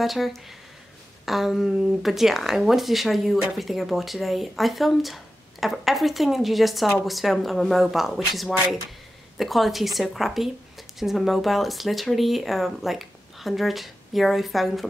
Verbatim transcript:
better. Um, but yeah, I wanted to show you everything I bought today. I filmed, ev everything you just saw was filmed on my mobile, which is why the quality is so crappy, since my mobile is literally um, like one hundred euro phone from